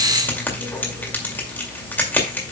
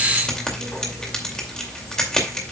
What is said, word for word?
(no speech)